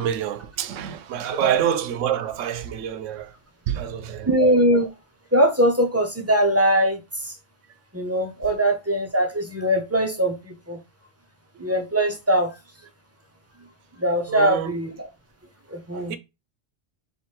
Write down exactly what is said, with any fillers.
Million. My, but I know it will be more than five million naira. That's what I know. You you have to also consider lights, you know, other things. At least you employ some people, you employ staff that shall Mm, be. Mhm.